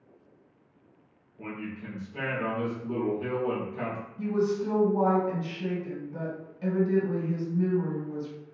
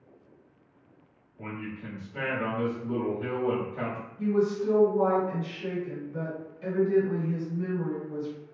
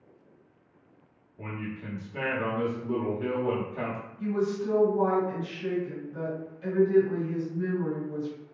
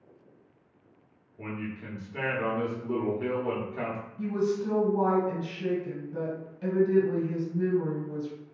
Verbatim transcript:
when you can stand on this little hill and count. He was still white and shaken, but evidently his memory was